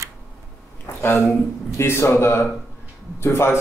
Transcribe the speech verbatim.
And these are the two files